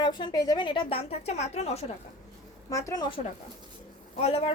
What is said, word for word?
Option পেয়ে যাবেন। এটার দাম থাকছে মাত্র নশো টাকা, মাত্র নশো টাকা। All over